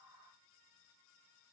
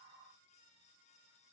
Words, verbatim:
(no speech)